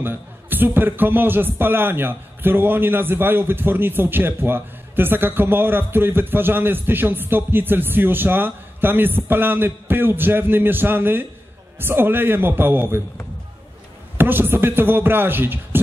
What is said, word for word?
w superkomorze spalania, którą oni nazywają wytwornicą ciepła. To jest taka komora, w której wytwarzane jest tysiąc stopni Celsjusza. Tam jest spalany pył drzewny mieszany z olejem opałowym. Proszę sobie to wyobrazić.